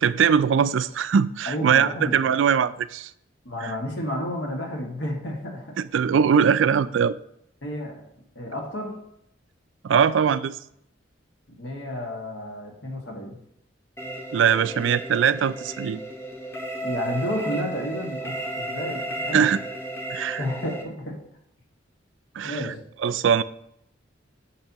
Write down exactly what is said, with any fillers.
كانت وخلاص يا اسطى. ما هي ايوه. عندك المعلومه ما عندكش. ما انا ما عنديش المعلومه، ما انا بهبد. انت قول اخر هبده يلا. هي إيه، اكتر. اه طبعا لسه. مية واتنين وسبعين. لا يا باشا، مية وتلاتة وتسعين. يعني الدول كلها تقريبا. ازاي؟ ماشي. خلصانه.